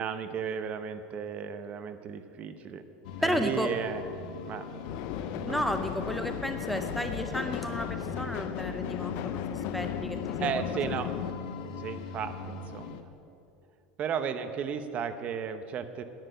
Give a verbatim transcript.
dinamiche veramente, veramente difficili. Però dico... E, ma... No, dico, quello che penso è stai dieci anni con una persona e non te ne rendi conto, non sospetti che ti sia Eh sì, no, sì, infatti, insomma. Però vedi, anche lì sta che certe